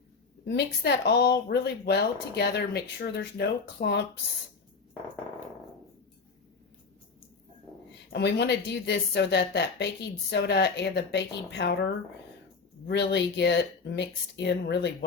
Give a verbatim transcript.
Mix that all really well together. Make sure there's no clumps. And we want to do this so that that baking soda and the baking powder really get mixed in really well.